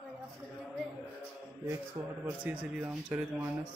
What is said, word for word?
एक सौ आठ वर्षीय श्री रामचरितमानस